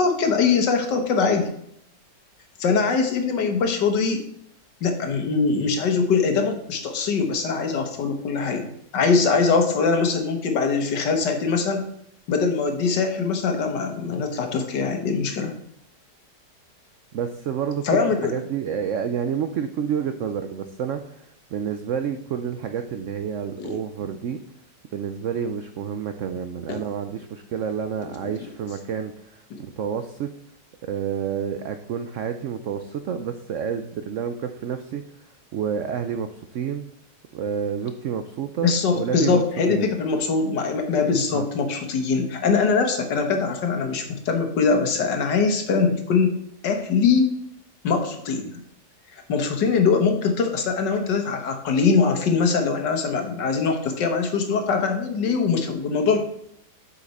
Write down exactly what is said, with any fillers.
كده اي انسان يختار كده عادي. فانا عايز ابني ما يبقاش هو ايه، لا مش عايزه كل ده مش تقصير، بس انا عايز اوفر له كل حاجه. عايز عايز اوفر انا مثلا ممكن بعد في خلال سنتين مثلا بدل ما اوديه ساحل مثلا لا ما نطلع تركيا عادي، ايه المشكله؟ بس برضه كل الحاجات دي يعني ممكن يكون دي وجهة نظرك، بس انا بالنسبة لي كل الحاجات اللي هي الاوفر دي بالنسبة لي مش مهمة تماما. انا ما عنديش مشكلة ان انا اعيش في مكان متوسط، اكون حياتي متوسطة بس قادر ان انا مكفي نفسي واهلي مبسوطين، زوجتي مبسوطة، بالظبط بالظبط هي دي الفكره في المبسوط. ما بالظبط مبسوطين. انا انا نفسك انا بجد عارفين انا مش مهتم بكل ده، بس انا عايز فعلا يكون اهلي مبسوطين. مبسوطين اللي هو ممكن طفل اصلا انا وانت عقليين وعارفين مثلا لو احنا مثلا عايزين نروح تركيا معلش فلوس نروح فاهمين ليه، ومش الموضوع